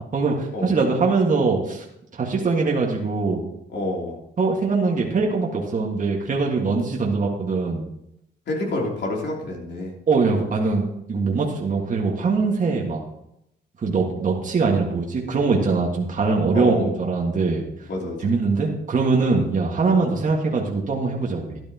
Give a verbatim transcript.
방금 어. 사실 나도 하면서 잡식성이래 가지고 어. 어, 생각난 게 펠리컨밖에 없었는데 그래가지고 넌지 던져봤거든. 펠리컨을 바로 생각해냈네. 어, 야, 나는 이거 못 맞추잖아. 그리고 황새 막 그 넙치가 아니라 뭐지? 그런 거 있잖아. 좀 다른 어려운 어. 줄 알았는데 맞아, 맞아. 재밌는데? 그러면은 야 하나만 더 생각해가지고 또 한번 해보자 우리.